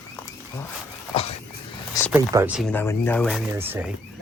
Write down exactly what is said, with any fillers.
Oh, speedboats, even though we're nowhere near the sea.